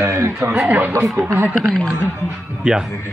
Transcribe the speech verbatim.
coming from like left. Yeah.